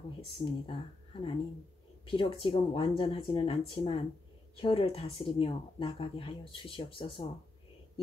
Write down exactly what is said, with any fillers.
했습니다. 하나님, 비록 지금 완전하지는 않지만 혀를 다스리며 나가게 하여 주시옵소서.